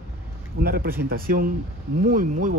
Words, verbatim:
una representación muy muy